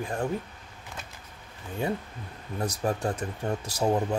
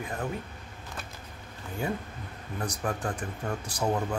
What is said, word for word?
قوي. اهي الناس بقى بتاعت اللي بتصور بقى